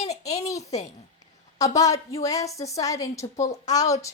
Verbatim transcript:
anything about U S deciding to pull out